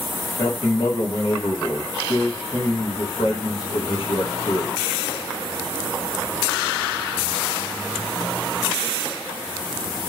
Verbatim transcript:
Captain Mugger went overboard, still clinging to the fragments of his wrecked crew.